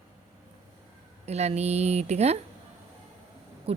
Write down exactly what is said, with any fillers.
ఇలా నీట్గా